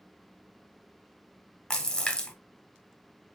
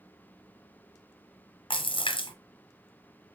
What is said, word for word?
(no speech)